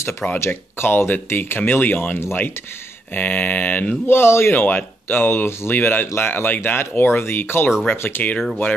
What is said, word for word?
the project, called it the Chameleon light. And, well, you know what, I'll leave it like that, or the color replicator, whatever.